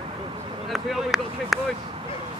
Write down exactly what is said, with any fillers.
Let's see how we got kick, boys.